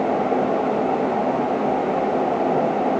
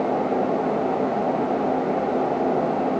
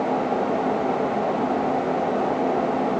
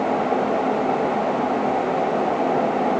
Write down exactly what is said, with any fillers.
(no speech)